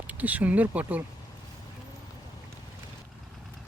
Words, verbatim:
কি সুন্দর পটল।